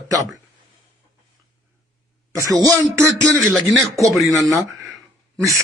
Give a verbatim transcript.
table. Parce que one entretenir la Guinée Kobrina,